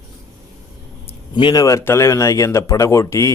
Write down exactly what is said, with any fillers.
மீனவர் தலைவனாகிய அந்த படகோட்டி